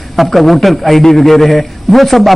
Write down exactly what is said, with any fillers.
आपका voter ID वगैरह है, वो सब